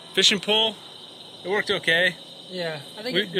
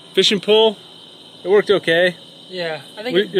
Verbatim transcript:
Fishing pole, it worked okay. Yeah, I think we, it,